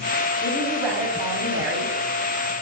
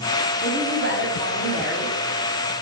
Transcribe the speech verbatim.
Would you do that as long as married?